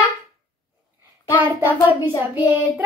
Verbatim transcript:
Carta, forbice, pietra.